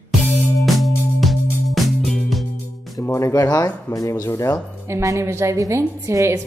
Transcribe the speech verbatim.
Good morning, Grad High. My name is Rodell. And my name is Jaylee Ving. Today is